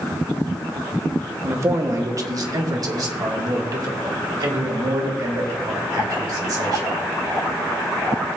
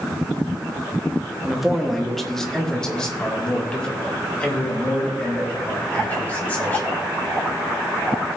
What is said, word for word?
In foreign language, these inferences are more difficult, hindered more dependent on accuracy essentially.